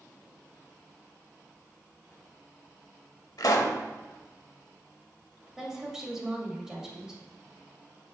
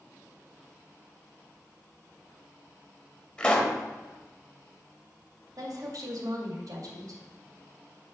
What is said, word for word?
Let us hope she was wrong in her judgment.